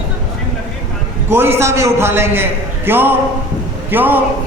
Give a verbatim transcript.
कोई सा भी उठा लेंगे। क्यों क्यों